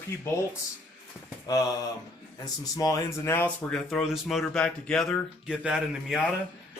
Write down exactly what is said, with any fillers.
P bolts um, and some small ins and outs. We're going to throw this motor back together, get that in the Miata,